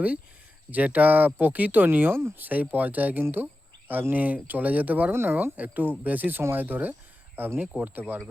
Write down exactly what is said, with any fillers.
যেটা প্রকৃত নিয়ম সেই পর্যায়ে কিন্তু আপনি চলে যেতে পারবেন এবং একটু বেশি সময় ধরে আপনি করতে পারবেন।